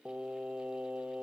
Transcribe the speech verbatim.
Oh.